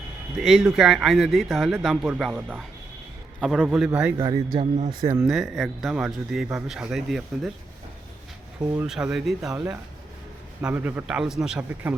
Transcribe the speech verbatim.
এই লুকে আইনা দিই তাহলে দাম পড়বে আলাদা। আবারও বলি ভাই, গাড়ির দাম না আছে এমনি একদম। আর যদি এইভাবে সাজাই দিই, আপনাদের ফুল সাজাই দিই, তাহলে দামের ব্যাপারটা আলোচনা সাপেক্ষে